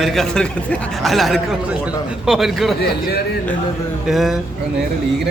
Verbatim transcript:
നേരെ ലീഗിനെ